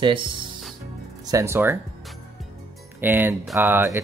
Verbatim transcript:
this sensor, and uh, it